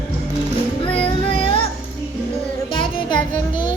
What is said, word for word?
Daddy doesn't